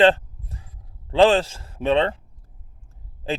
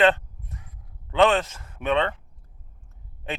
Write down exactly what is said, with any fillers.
Lois Miller, a